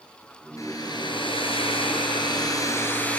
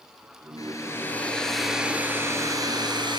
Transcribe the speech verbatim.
(no speech)